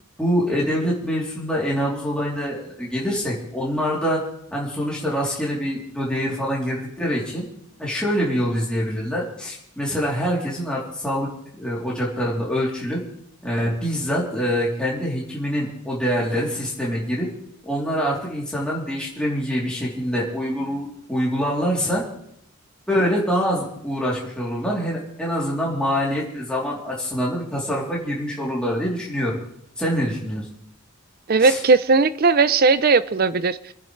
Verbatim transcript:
Bu E-Devlet mevzusunda e-nabız olayına gelirsek, onlarda hani sonuçta rastgele bir değer falan girdikleri için yani şöyle bir yol izleyebilirler. Mesela herkesin artık sağlık e, ocaklarında ölçülüp e, bizzat e, kendi hekiminin o değerleri sisteme girip onları artık insanların değiştiremeyeceği bir şekilde uygul uygularlarsa böyle daha az uğraşmış olurlar. En azından maliyet ve zaman açısından da bir tasarrufa girmiş olurlar diye düşünüyorum. Sen ne düşünüyorsun? Evet, kesinlikle ve şey de yapılabilir.